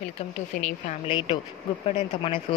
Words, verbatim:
Welcome to cine family two. Guppedantha మనసు